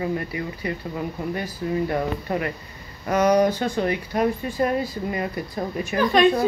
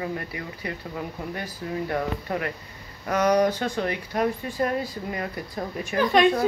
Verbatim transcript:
რომმეტი ურთიერთობა მქონდეს მინდა თორე აა სოსო იქ თავისთვის არის მე აქეთ ცალკე ჩემთვის